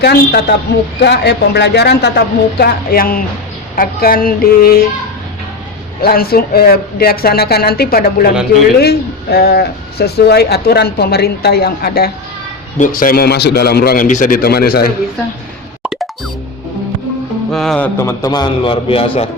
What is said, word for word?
kan tatap muka eh pembelajaran tatap muka yang akan di langsung eh, dilaksanakan nanti pada bulan, bulan Juli eh, sesuai aturan pemerintah yang ada. Bu, saya mau masuk dalam ruangan, bisa ditemani bisa, saya? Bisa. Wah, teman-teman luar biasa.